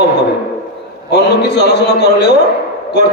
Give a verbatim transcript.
হবে, অন্য কিছু আলোচনা করলেও